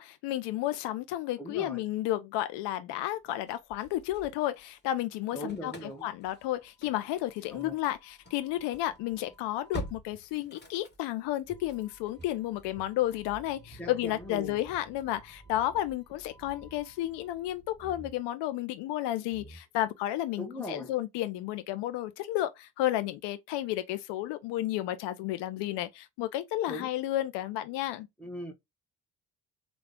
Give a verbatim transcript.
Mình chỉ mua sắm trong cái Đúng quỹ mà rồi. mình được, gọi là, đã, gọi là, đã khoán từ trước rồi thôi. Là mình chỉ mua sắm Đúng, cho đúng, cái đúng. khoản đó thôi, khi mà hết rồi thì sẽ ngưng lại. Thì như thế nha, mình sẽ có được một cái suy nghĩ kỹ càng hơn trước khi mình xuống tiền mua một cái món đồ gì đó này, Chắc bởi vì là chắn là giới luôn. hạn thôi mà. Đó, và mình cũng sẽ có những cái suy nghĩ nó nghiêm túc hơn về cái món đồ mình định mua là gì. Và có lẽ là mình Đúng cũng sẽ rồi. dồn tiền để mua những cái món đồ chất lượng hơn là những cái thay vì là cái số lượng mua nhiều mà chả dùng để làm gì này. Một cách rất là Đúng. hay luôn, cảm ơn bạn nha. Ừm.